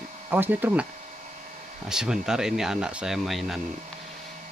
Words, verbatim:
Awas nyetrum nak. Nah, sebentar ini anak saya mainan